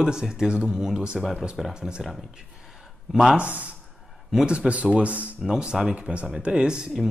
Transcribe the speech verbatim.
toda certeza do mundo você vai prosperar financeiramente. Mas muitas pessoas não sabem que pensamento é esse e